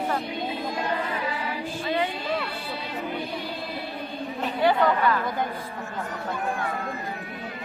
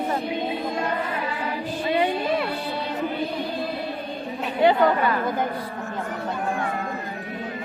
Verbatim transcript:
Ayayin mo. Eh, sobra.